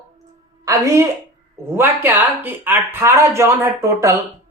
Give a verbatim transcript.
अभी हुआ क्या कि अठारह जॉन है टोटल